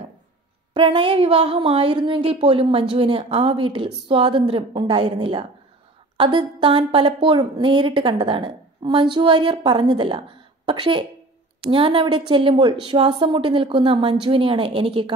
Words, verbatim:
പ്രണയവിവാഹമായിരുന്നുവെങ്കിൽ പോലും മഞ്ജുവിന് ആ വീട്ടിൽ സ്വാതന്ത്ര്യം ഉണ്ടായിരുന്നില്ല. അത് താൻ പലപ്പോഴും നേരിട്ട് കണ്ടതാണ്. മഞ്ജു വാര്യർ പറഞ്ഞതല്ല. പക്ഷേ ഞാൻ അവിടെ ചെല്ലുമ്പോൾ ശ്വാസം മുട്ടി നിൽക്കുന്ന മഞ്ജുവിനെയാണ് എനിക്ക്